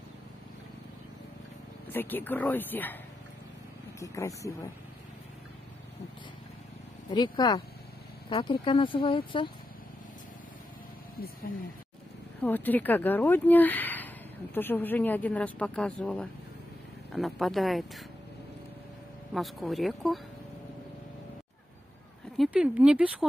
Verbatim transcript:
Такие грозди. Такие красивые. Вот. Река. Как река называется? Без понятия. Вот река Городня. Тоже уже не один раз показывала. Она впадает в Москву-реку. Не, не без